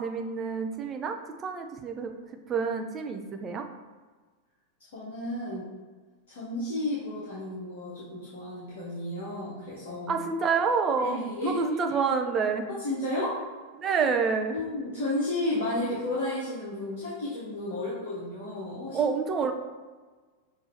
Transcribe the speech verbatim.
재밌는 취미나 추천해 주시고 싶은 취미 있으세요? 저는 전시 보러 다니는 거 조금 좋아하는 편이에요. 그래서, 아, 진짜요? 네. 저도 진짜 아, 좋아하는데. 진짜요? 네. 전시 많이 이렇게 돌아다니시는 분 찾기 좀 어렵거든요. 어, 혹시, 엄청 어렵,